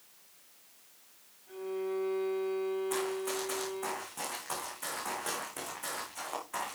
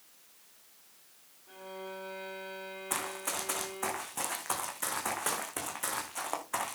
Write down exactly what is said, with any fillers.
(no speech)